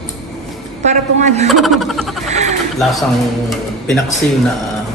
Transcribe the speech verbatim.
Para pong ano? Lasang pinaksiw na